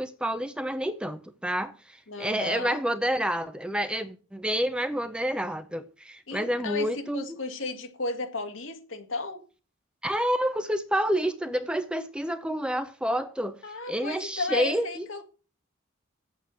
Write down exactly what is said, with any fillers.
paulista, mas nem tanto, tá? Não, é, é mais moderado, é, mais, é bem mais moderado. Mas então, é muito... esse cuscuz cheio de coisa é paulista, então? É, o cuscuz paulista. Depois pesquisa como é a foto. Ah, ele é então cheio... É esse aí que eu...